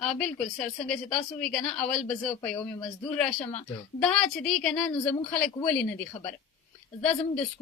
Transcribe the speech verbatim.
بالکل سر څنګه چې تاسو وی کنه اول به زه په یو مزدور راشم دا چې دی کنه نو زمون خلک ولې نه دي خبر دا زمون د